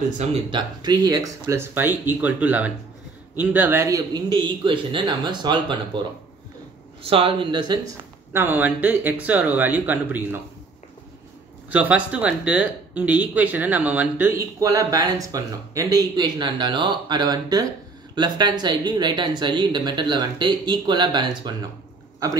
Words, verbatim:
sum இதுதான் three x plus five equal to eleven. இந்த variable இந்த ஈக்குவேஷனை நாம சால்வ் பண்ண போறோம். Solve in the sense நாம வந்து x ஓட வேல்யூ கண்டுபிடிக்கணும். So first வந்து இந்த ஈக்குவேஷனை நாம வந்து ஈக்குவலா பேலன்ஸ் பண்ணனும். எந்த ஈக்குவேஷனா இருந்தாலும் அத வந்து left hand side லையும் right hand side லையும் இந்த மெத்தட்ல வந்து ஈக்குவலா பேலன்ஸ் பண்ணனும். அப்படி